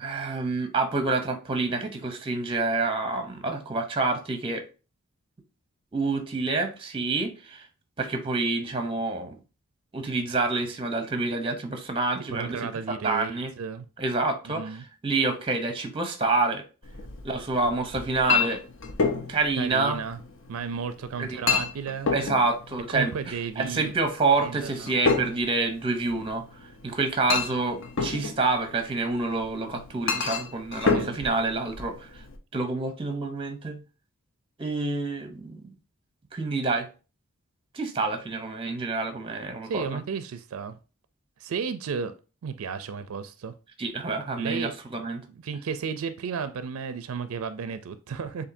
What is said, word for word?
Ehm, ha poi quella trappolina che ti costringe a- ad accovacciarti, che è utile, sì, perché puoi, diciamo, utilizzarle insieme ad altre abilità di altri personaggi, Tipo per in esempio giornata di far danni. raid. Esatto. Mm, Lì, ok, dai, ci può stare. La sua mossa finale, carina. carina, ma è molto Carina. counterabile. Esatto, E cioè, comunque ad devi... esempio forte se si è per dire due vu uno. In quel caso ci sta perché alla fine uno lo, lo catturi, diciamo, con la mossa finale, l'altro te lo combatti normalmente. E quindi dai, ci sta alla fine come, in generale come, come Sì, come cosa. te ci sta. Sage mi piace come posto. Sì, vabbè, a me Lei, assolutamente. finché Sage è prima, per me diciamo che va bene tutto.